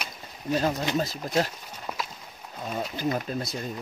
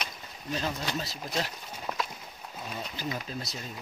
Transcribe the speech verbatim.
May ang harap masih baca. Tunggu apa masih ada.